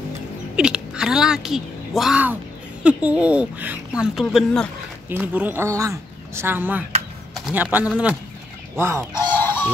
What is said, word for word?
Ini ada lagi. Wow, mantul bener. Ini burung elang sama ini apa teman-teman? Wow.